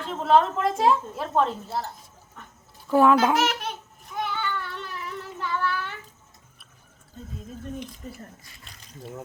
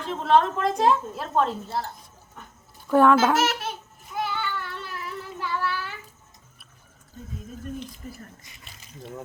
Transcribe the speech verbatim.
লড়ু পড়েছে এরপরই যারা কই আমার ভাই আমার বাবা